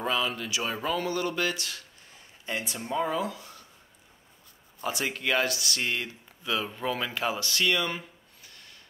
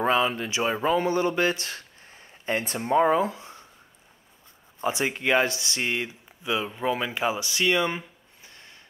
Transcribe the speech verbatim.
around, enjoy Rome a little bit. And tomorrow, I'll take you guys to see the Roman Colosseum.